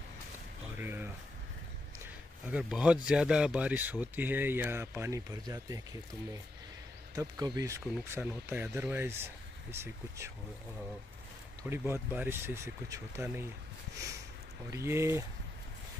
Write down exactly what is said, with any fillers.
और अगर बहुत ज़्यादा बारिश होती है या पानी भर जाते हैं खेतों में तब कभी इसको नुकसान होता है, अदरवाइज़ इसे कुछ हो, थोड़ी बहुत बारिश से इसे कुछ होता नहीं है। और ये